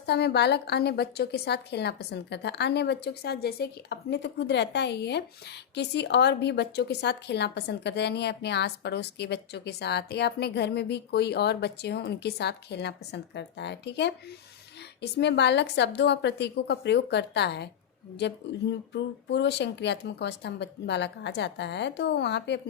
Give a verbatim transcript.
अवस्था में बालक अन्य बच्चों के साथ खेलना पसंद करता है। अन्य बच्चों के साथ जैसे कि अपने तो खुद रहता है, ये किसी और भी बच्चों के साथ खेलना पसंद करता है, यानी अपने आस पड़ोस के बच्चों के साथ या अपने घर में भी कोई और बच्चे हों उनके साथ खेलना पसंद करता है। ठीक है, इसमें बालक शब्दों और प्रतीकों का प्रयोग करता है। जब पूर्व संक्रियात्मक अवस्था में बालक आ जाता है तो वहाँ पे अपने